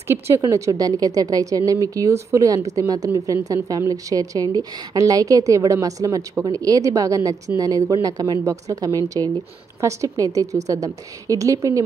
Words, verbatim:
Skip చేయకుండా చూడడానికి అయితే ట్రై చేయండి. మీకు యూస్ఫుల్గా అనిపిస్తే మాత్రం మీ ఫ్రెండ్స్ అండ్ ఫ్యామిలీకి షేర్ చేయండి. అండ్ లైక్ అయితే ఇవ్వడం అసలు మర్చిపోకండి. ఏది బాగా నచ్చింది అనేది కూడా నా కమెంట్ బాక్స్లో కమెంట్ చేయండి. ఫస్ట్ టిప్ని అయితే చూసేద్దాం. ఇడ్లీ పిండి